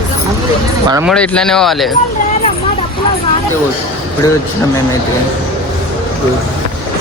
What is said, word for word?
మనం కూడా ఇట్లానే పోవాలి. ఇప్పుడు వచ్చినాం మేమైతే